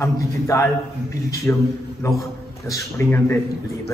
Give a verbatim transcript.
am digitalen Bildschirm noch das springende Leben.